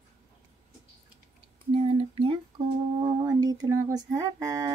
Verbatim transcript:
Nanap niya ako. Andito lang ako sa harap.